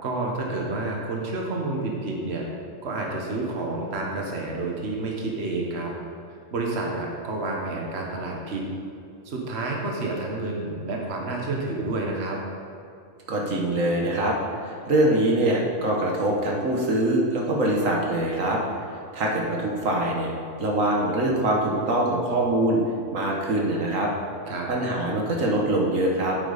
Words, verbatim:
ก็ถ้าเกิดว่าคนเชื่อข้อมูลผิดๆเนี่ยก็อาจจะซื้อของตามกระแสโดยที่ไม่คิดเองครับบริษัทอะก็วางแผนการตลาดผิดสุดท้ายก็เสียทั้งเงินและความน่าเชื่อถือด้วยนะครับ ก็จริงเลยนะครับเรื่องนี้เนี่ยก็กระทบทั้งผู้ซื้อแล้วก็บริษัทเลยครับถ้าเกิดว่าทุกฝ่ายเนี่ยระวังเรื่องความถูกต้องของข้อมูลมากขึ้นนะครับครับปัญหามันก็จะลดลงเยอะครับ